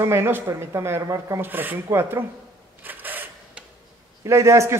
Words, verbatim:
o menos, permítame ver, marcamos por aquí un cuatro. Y la idea es que